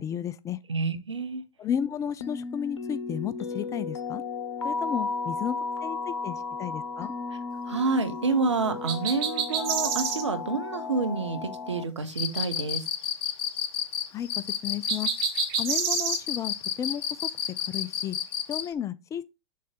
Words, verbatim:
理由ですね。へえ。アメンボの推しの仕組みについてもっと知りたいですか？それとも水の特性について知りたいですか？はい。では、アメンボの足はどんな風にできているか知りたいです。はい、ご説明します。アメンボの足はとても細くて軽いし、表面が小